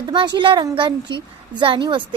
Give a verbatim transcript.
मधमाशीला रंगांची जाणीव असते.